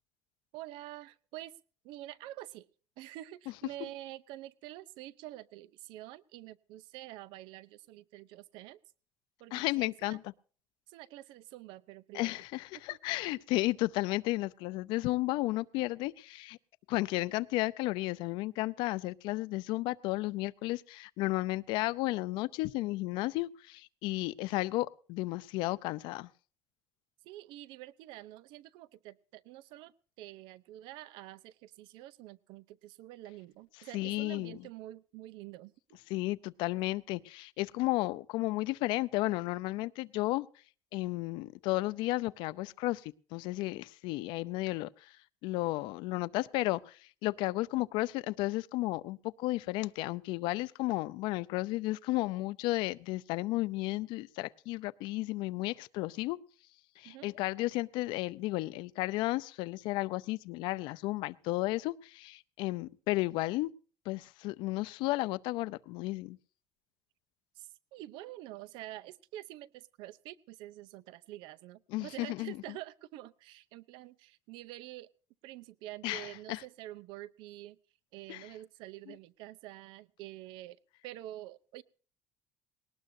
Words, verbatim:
Hola, pues mira, algo así. Me conecté la Switch a la televisión y me puse a bailar yo solita el Just Dance, porque Ay, me dije, es una, encanta. es una clase de Zumba, pero privada. Sí, totalmente. Y en las clases de Zumba uno pierde cualquier cantidad de calorías. A mí me encanta hacer clases de Zumba todos los miércoles. Normalmente hago en las noches en el gimnasio y es algo demasiado cansada. Sí, y divertida, ¿no? Siento como que te, te- no solo te ayuda a hacer ejercicio, sino como que te sube el ánimo. O sea, es un ambiente Sí, muy, muy lindo. sí, totalmente. Es como, como muy diferente. Bueno, normalmente yo em, todos los días lo que hago es CrossFit. No sé si, si ahí medio lo, lo, lo notas, pero lo que hago es como CrossFit, entonces es como un poco diferente, aunque igual es como, bueno, el CrossFit es como mucho de, de estar en movimiento y de estar aquí rapidísimo y muy explosivo. Ujú. El cardio siente, el, digo, el, el cardio dance suele ser algo así similar, la zumba y todo eso, em, pero igual, pues uno suda la gota gorda, como dicen. Sí, bueno, o sea, es que ya si metes CrossFit, pues esas son otras ligas, ¿no? O sea, yo estaba como en plan nivel principiante, no sé hacer un burpee, eh, no me gusta salir de mi casa, eh, pero, oye,